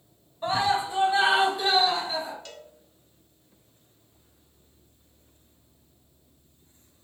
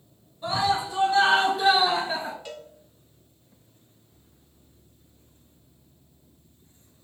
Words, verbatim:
Vai, astronauta!